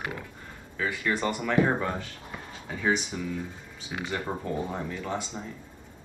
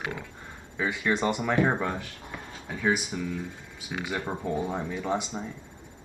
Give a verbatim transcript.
Cool. Here's, here's also my hairbrush, and here's some, some zipper pulls I made last night.